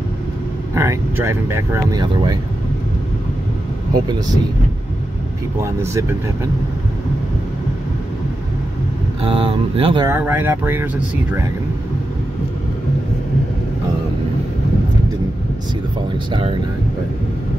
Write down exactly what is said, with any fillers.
Alright, driving back around the other way. Hoping to see people on the Zippin' Pippin. Um, you know, there are ride operators at Sea Dragon. Um, didn't see the falling star or not, but